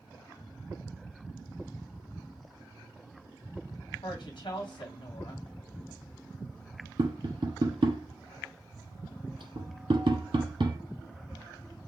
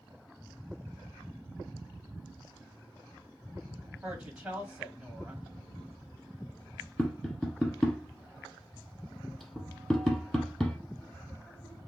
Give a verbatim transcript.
Hard to tell, said Nora.